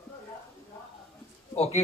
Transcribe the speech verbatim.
Okay.